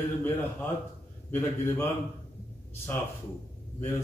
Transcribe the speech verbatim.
मेरा हाथ, मेरा गिरबान साफ हो। मेरा